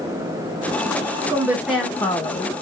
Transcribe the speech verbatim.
Kumba fan follow.